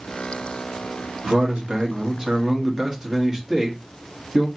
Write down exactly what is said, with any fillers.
Gardens bag, well, it's our among the best of any state. You'll